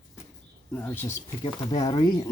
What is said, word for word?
Now just pick up the battery.